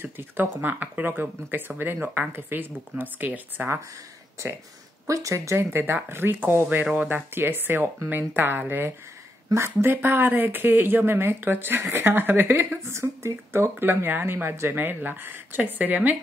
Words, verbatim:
su TikTok, ma a quello che, che sto vedendo anche Facebook non scherza, cioè qui c'è gente da ricovero, da T S O mentale, ma mi pare che io mi metto a cercare su TikTok la mia anima gemella, cioè seriamente